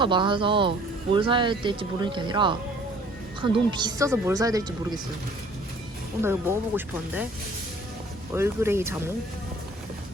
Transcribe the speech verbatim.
많아서 뭘 사야 될지 모르는 게 아니라 그냥 너무 비싸서 뭘 사야 될지 모르겠어요. 어, 나 이거 먹어보고 싶었는데 얼그레이 자몽?